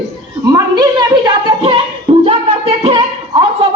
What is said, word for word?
मंदिर में भी जाते थे, पूजा करते थे और